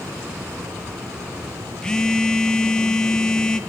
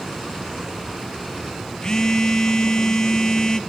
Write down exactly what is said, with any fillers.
Beep.